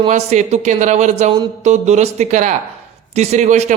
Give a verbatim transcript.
किंवा सेतू केंद्रावर जाऊन तो दुरुस्ती करा. तिसरी गोष्ट